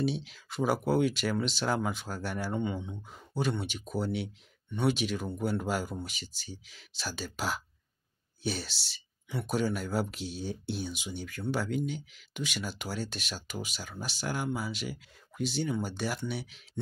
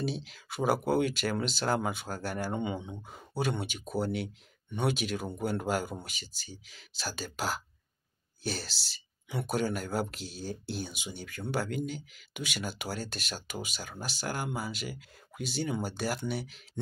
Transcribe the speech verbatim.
ushobora kuba wicaye muri saramanje ukaganira n'umuntu uri mu gikoni ntugire irungu wenda ubaye uri umushyitsi sadepa yesi nk'uko rero nabibabwiye iyi nzu ni ibyumba bine dushe na tuwarete eshatu salo na saramanje cuisine moderne